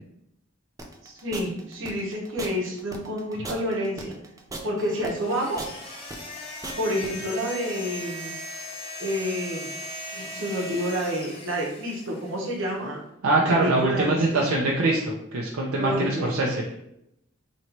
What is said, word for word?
Sí, sí, dicen que es con mucha violencia, porque si a eso vamos, por ejemplo, la de, eh, se me olvidó la de, la de Cristo, ¿cómo se llama? Ah, La claro, la película última de, tentación de Cristo, que es con de Martin ay, Dios, Scorsese.